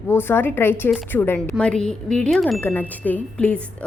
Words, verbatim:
ఓసారి ట్రై చేసి చూడండి. మరి వీడియో కనుక నచ్చితే ప్లీజ్